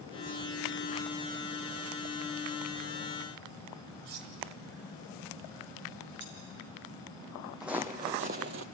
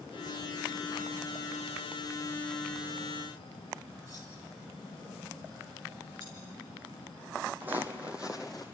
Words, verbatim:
(no speech)